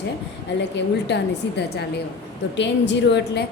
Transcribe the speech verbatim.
છે, એટલે કે ઉલટા અને સીધા ચાલે એવા. તો ટેન ઝીરો એટલે